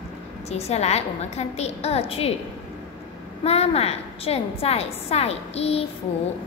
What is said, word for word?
接下来我们看第二句，妈妈正在晒衣服。